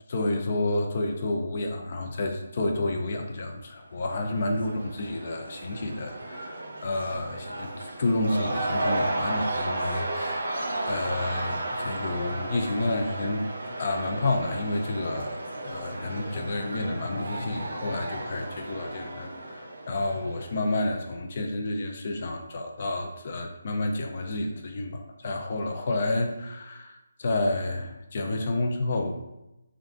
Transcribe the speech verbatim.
做一做做一做无氧，然后再做一做有氧这样子。我还是蛮注重自己的形体的，呃，注重自己的形体美观的，因为呃，就有疫情那段时间啊蛮胖的，因为这个呃人整个人变得蛮不自信，后来就开始接触到健身，然后我是慢慢的从健身这件事上找到呃慢慢捡回自己的自信吧，再后来后来在减肥成功之后。